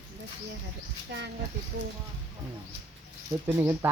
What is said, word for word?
เสียค่ะกลางก็ติดปูตัวนี้เห็นตา